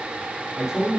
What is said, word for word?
I told you